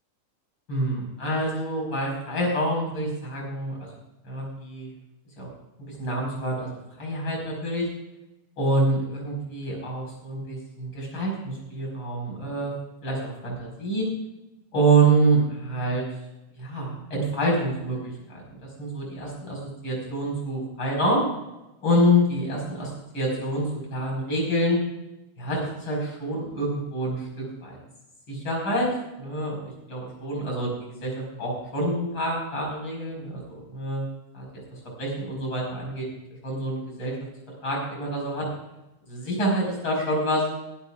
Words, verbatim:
Hm, also, bei Freiraum würde ich sagen, also, relativ ist ja auch 'n bisschen Namenswort, also, Freiheit natürlich und irgendwie auch so 'n bisschen Gestaltungsspielraum, äh, vielleicht auch Fantasie und halt, ja, Entfaltungsmöglichkeiten. Das sind so die ersten Assoziationen zu Freiraum und die ersten Assoziationen zu klaren Regeln. Ja, das ist halt schon irgendwo 'n Stück weit Sicherheit, ne? Ich glaube schon, also, die Gesellschaft braucht schon 'n paar klare Regeln. Also, ne, grad jetzt was Verbrechen und so weiter angeht, gibt's ja schon so 'n Gesellschaftsvertrag, den man da so hat. Also, Sicherheit ist da schon was.